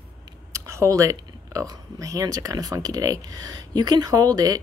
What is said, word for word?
hold it. Oh, my hands are kind of funky today. You can hold it